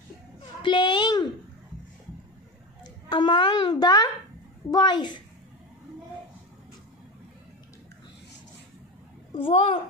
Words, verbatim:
playing among the boys. वो